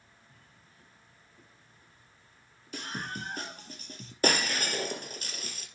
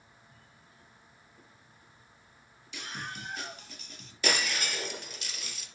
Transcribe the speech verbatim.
(no speech)